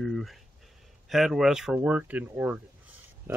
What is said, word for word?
to head west for work in Oregon.